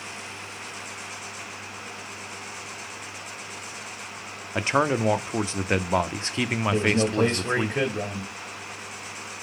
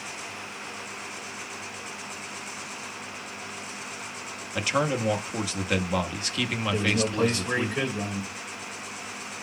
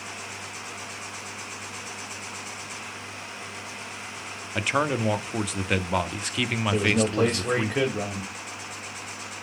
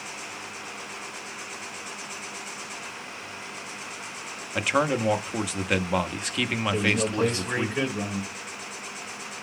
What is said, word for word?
I turned and walked towards the dead bodies, keeping my face no towards the three... There was no place where you could run.